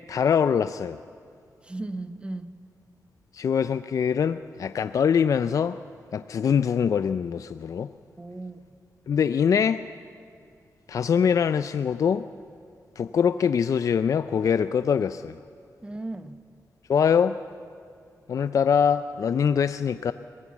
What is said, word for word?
달아올랐어요. 음. 지호의 손길은 약간 떨리면서 약간 두근두근 거리는 모습으로. 오. 근데 이내 다솜이라는 친구도 부끄럽게 미소 지으며 고개를 끄덕였어요. 음. 좋아요. 오늘따라 러닝도 했으니까